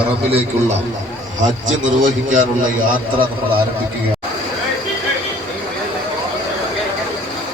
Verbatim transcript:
ഹറമിലേക്കുള്ള ഹജ്ജ് നിർവഹിക്കാനുള്ള യാത്ര നമ്മൾ ആരംഭിക്കുകയാണ്.